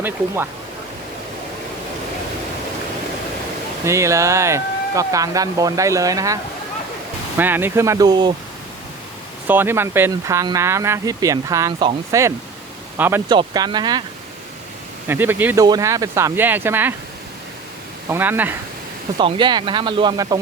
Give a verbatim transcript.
ไม่คุ้มว่ะนี่เลยก็กลางด้านบนได้เลยนะฮะแม่อันนี้ขึ้นมาดูโซนที่มันเป็นทางน้ำนะที่เปลี่ยนทางสองเส้นมาบรรจบกันนะฮะอย่างที่เมื่อกี้ไปดูนะฮะเป็นสามแยกใช่ไหมตรงนั้นนะสองแยกนะฮะมันรวมกันตรง